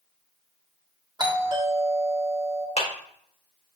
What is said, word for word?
(no speech)